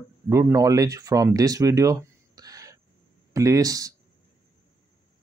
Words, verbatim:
good knowledge from this video. Please